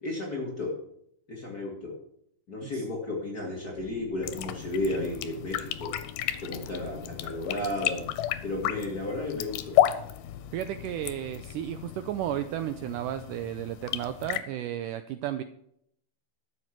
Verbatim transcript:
Esa me gustó, esa me gustó. No sé vos qué opinás de esa película, cómo se ve ahí en México, cómo está catalogada, pero me, la verdad que me gustó. Fíjate que sí, y justo como ahorita mencionabas de, del Eternauta, eh, aquí también